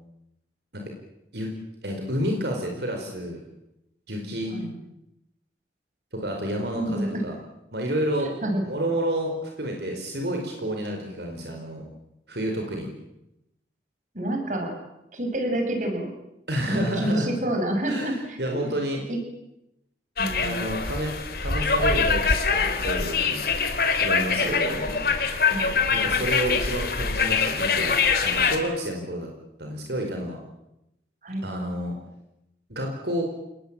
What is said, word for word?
なんか、ゆ、えっと、海風プラス雪とか、あと山の風とか、まあいろいろ、もろもろ含めて、すごい気候になる時があるんですよ。あの、冬特に。なんか、聞いてるだけでも、なんか厳しそうな。いや、本当に、い、あの、試、試さ Luego れる llego ぐ a らいき casa, つ、yo 辛い sí sé que es para と思い llevarte, ます。dejaré un poco más de espacio, una ま malla あ、más それを grande, 一番感じ para る que の los puedas で、poner así まあ、小 más. 学生の頃だったんですけど、いたのは。はい。あの、学校